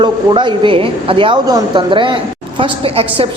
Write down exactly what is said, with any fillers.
ಕೂಡ ಇವೆ. ಅದು ಯಾವುದು ಅಂತಂದರೆ ಫಸ್ಟ್ ಎಕ್ಸೆಪ್ಷನ್